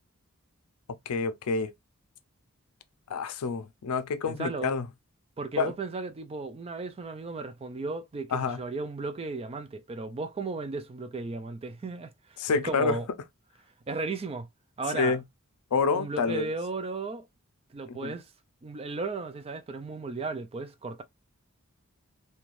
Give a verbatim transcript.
Ok, ok. Ah, su. No, qué Pensalo. complicado. Porque vos ¿Cuál? pensás que, tipo, una vez un amigo me respondió de que se Ajá. llevaría un bloque de diamante, pero vos, ¿cómo vendés un bloque de diamante? Sí, Es claro. como, es rarísimo. Sí. Ahora, un Oro, bloque tal de vez. oro, lo Ujú. puedes, el oro no sé si sabes, pero es muy moldeable, puedes cortar